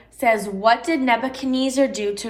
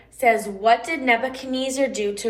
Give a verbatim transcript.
says, what did Nebuchadnezzar do to